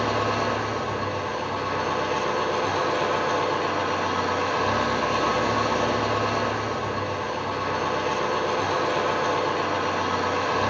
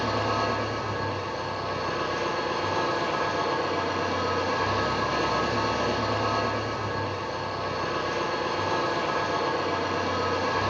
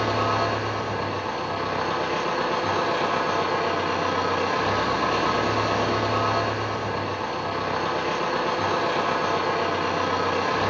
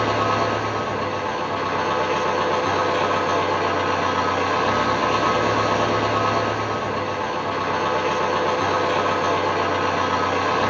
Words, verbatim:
(no speech)